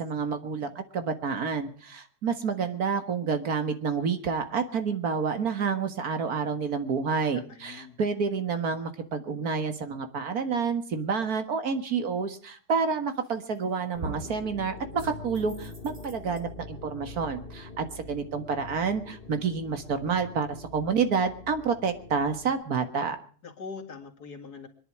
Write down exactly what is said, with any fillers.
sa mga magulang at kabataan. Mas maganda kung gagamit ng wika at halimbawa na hango sa araw-araw nilang buhay. Galing. Pwede rin namang makipag-ugnayan sa mga paaralan, simbahan o N G Os para makapagsagawa ng mga seminar at makatulong magpalaganap ng impormasyon. At sa ganitong paraan, magiging mas normal para sa komunidad ang protekta sa bata. Naku, tama po yung mga